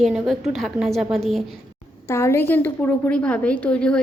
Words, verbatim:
দিয়ে নেবো একটু ঢাকনা চাপা দিয়ে, তাহলেই কিন্তু পুরোপুরিভাবেই তৈরি হয়ে